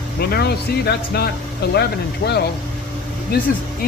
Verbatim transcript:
Well, now see, that's not eleven and twelve. This is